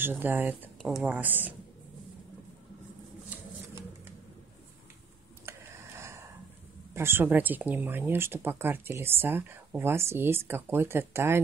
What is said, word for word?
ожидает вас. Прошу обратить внимание, что по карте Лиса у вас есть какой-то тайный